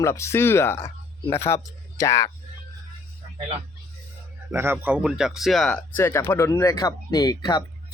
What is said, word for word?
สำหรับเสื้อนะครับจากนะครับขอบคุณจากเสื้อเสื้อจากพ่อดลด้วยครับนี่ครับ